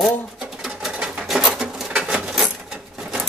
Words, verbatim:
어?